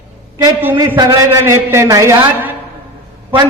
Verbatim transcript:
की तुम्ही सगळेजण एकटे नाही आहात, पण